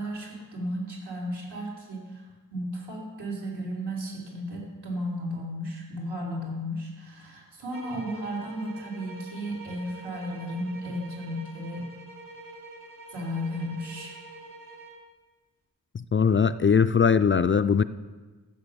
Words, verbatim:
çok duman çıkarmışlar ki mutfak gözle görülmez şekilde dumanla dolmuş, buharla dolmuş. Sonra o buhardan da tabii ki airfryer'ın elektronikleri zarar görmüş. Sonra airfryer'larda bunu